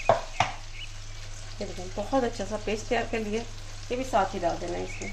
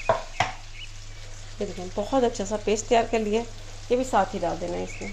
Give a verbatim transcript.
ये देखिए बहुत अच्छा सा पेस्ट तैयार कर लिया, ये भी साथ ही डाल देना है इसमें।